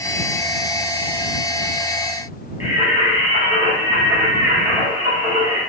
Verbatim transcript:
(no speech)